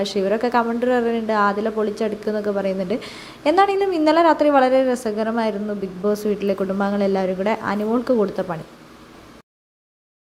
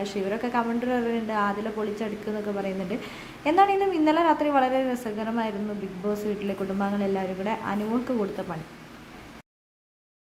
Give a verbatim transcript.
പക്ഷേ ഇവരൊക്കെ കമൻറ്റ് പറയുന്നുണ്ട് ആദില പൊളിച്ചടുക്കുന്നൊക്കെ പറയുന്നുണ്ട്. എന്താണെങ്കിലും ഇന്നലെ രാത്രി വളരെ രസകരമായിരുന്നു ബിഗ് ബോസ് വീട്ടിലെ കുടുംബാംഗങ്ങളെല്ലാവരും കൂടെ അനുമോൾക്ക് കൊടുത്ത പണി.